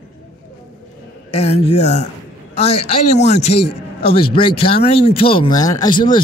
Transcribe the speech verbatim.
And uh, I, I didn't want to take of his break time. I even told him that. I said, listen,